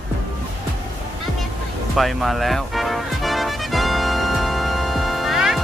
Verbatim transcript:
ไฟมาแล้ว